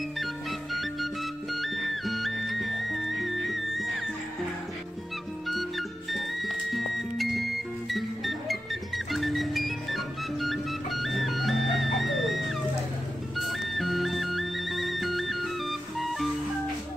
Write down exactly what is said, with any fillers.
(no speech)